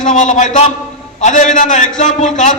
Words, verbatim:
వాళ్ళం అవుతాం. అదేవిధంగా ఎగ్జాంపుల్